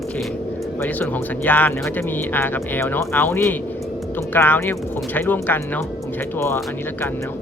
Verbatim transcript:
โอเคในส่วนของสัญญาณเนี่ยก็จะมี R กับ L เนาะ Out นี่ตรงกลางนี่ผมใช้ร่วมกันเนาะผมใช้ตัวอันนี้แล้วกันเนาะ